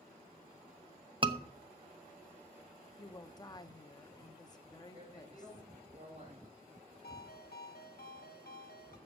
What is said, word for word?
You will die here in this very place.